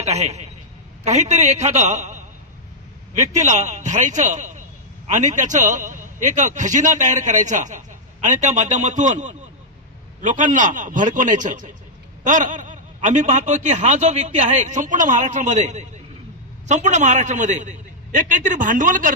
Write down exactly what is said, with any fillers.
आहे. काहीतरी एखादा व्यक्तीला धरायचं आणि त्याचं एक खजिना तयार करायचा आणि त्या माध्यमातून लोकांना भडकवण्याचं. तर आम्ही पाहतो की हा जो व्यक्ती आहे संपूर्ण महाराष्ट्रामध्ये संपूर्ण महाराष्ट्रामध्ये एक काहीतरी भांडवल करतो.